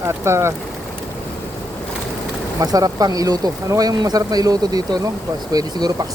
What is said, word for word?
At uh, masarap pang iluto. Ano kayang masarap na iluto dito, no? Pwede siguro pak